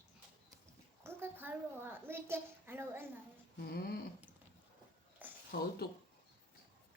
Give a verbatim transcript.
그거 바로 밑에 알아오나요? 음, 더욱